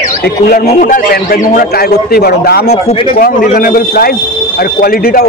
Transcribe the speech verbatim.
এই কুলার মোমোটা আর pan fried মোমোটা ট্রাই করতেই পারো। দামও খুব কম, রিজনেবল প্রাইস, আর কোয়ালিটিটাও